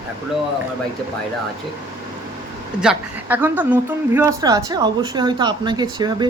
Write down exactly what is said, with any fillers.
এখনো আমার বাড়িতে পায়রা আছে। যাক, এখন তো নতুন ভিউয়ার্সরা আছে, অবশ্যই হয়তো আপনাকে সেভাবে